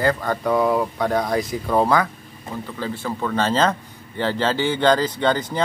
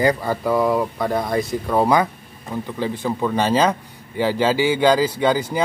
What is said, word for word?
F atau pada I C chroma untuk lebih sempurnanya. Ya, jadi garis-garisnya